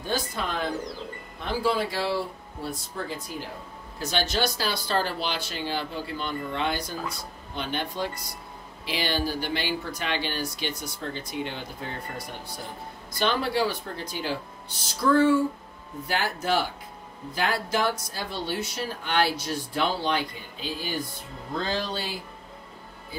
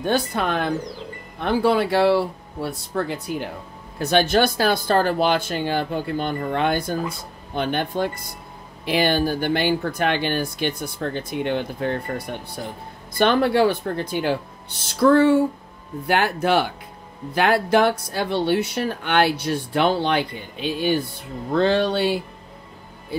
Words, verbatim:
This time, I'm gonna go with Sprigatito. Because I just now started watching uh, Pokemon Horizons on Netflix, and the main protagonist gets a Sprigatito at the very first episode. So I'm gonna go with Sprigatito. Screw that duck. That duck's evolution, I just don't like it. It is really...